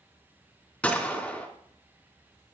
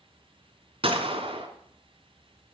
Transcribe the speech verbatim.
(no speech)